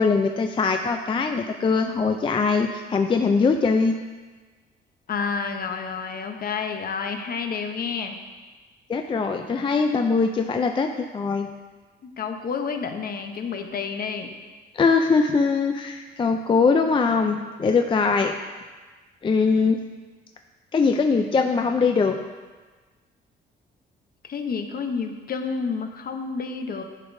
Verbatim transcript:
là người ta xài có cái người ta cưa thôi chứ ai hàm trên hàm dưới chi. À rồi rồi ok rồi hai điều nghe. Chết rồi, tôi thấy ba mươi chưa phải là Tết thì rồi. Câu cuối quyết định nè, chuẩn bị tiền đi. À, câu cuối đúng không? Để tôi coi. Uhm, cái gì có nhiều chân mà không đi được? Cái gì có nhiều chân mà không đi được?